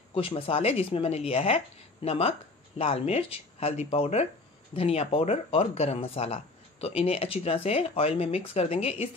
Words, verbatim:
कुछ मसाले जिसमें मैंने लिया है नमक, लाल मिर्च, हल्दी पाउडर, धनिया पाउडर और गरम मसाला। तो इन्हें अच्छी तरह से ऑयल में मिक्स कर देंगे। इस